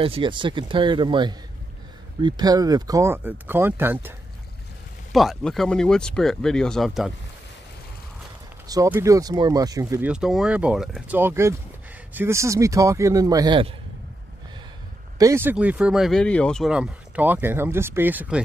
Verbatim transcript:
As you get sick and tired of my repetitive con content, but look how many wood spirit videos I've done. So I'll be doing some more mushroom videos. Don't worry about it. It's all good. See, this is me talking in my head. Basically, for my videos, when I'm talking, I'm just basically